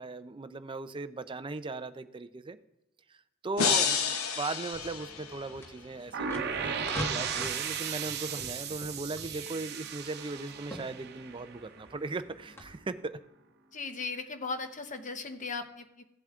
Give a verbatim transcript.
अ, मतलब मैं उसे बचाना ही चाह रहा था एक तरीके से। तो बाद में मतलब उसमें थोड़ा बहुत चीज़ें ऐसी हुई कि क्लैश हुए, लेकिन मैंने उनको समझाया तो उन्होंने बोला कि देखो इ इस नेचर की वज़ह से तुम्हें शायद एक दिन बहुत भुगतना पड़ेगा। जी, जी। देखिए बहुत अच्छा सजेशन दिया आपने अपनी